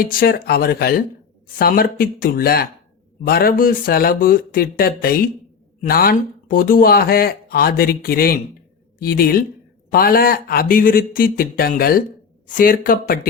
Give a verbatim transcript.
அமைச்சர் அவர்கள் சமர்ப்பித்துள்ள வரவு செலவு திட்டத்தை நான் பொதுவாக ஆதரிக்கிறேன். இதில் பல அபிவிருத்தி திட்டங்கள் சேர்க்கப்பட்டிருக்கின்றன.